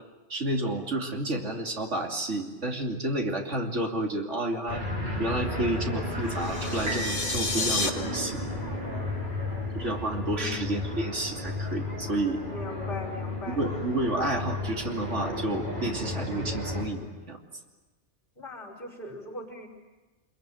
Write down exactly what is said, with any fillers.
是那种就是很简单的小把戏，但是你真的给他看了之后，他会觉得，哦，原来原来可以这么复杂，出来这么这么不一样的东西，就是要花很多时间去练习才可以。所以，明白明白。如果如果有爱好支撑的话，就练习起来就会轻松一点，这样子。那就是如果对于